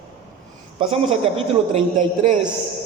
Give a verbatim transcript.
Pasamos al capítulo treinta y tres,